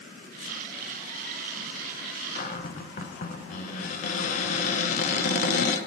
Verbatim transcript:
(no speech)